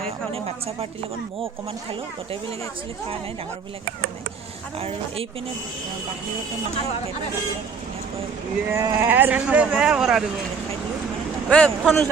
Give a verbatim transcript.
খাওঁ বাচ্ছা পাৰ্টিৰ লগত ময়ো অকণমান খালোঁ, গোটেইবিলাকে একচুৱেলি খোৱা নাই, ডাঙৰবিলাকে খোৱা নাই। আৰু এই পিনে বাহিৰতে মানে গেটৰ বাহিৰত ধুনীয়াকৈ খাই দিলোঁ।